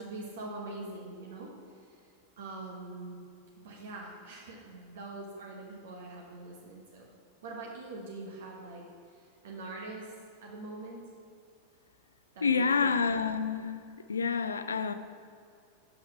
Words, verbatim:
be so amazing, you know. Um, but yeah, those are the people I have been listening to. What about you? Do you have like an artist at the moment that you really like? Yeah, yeah. Uh,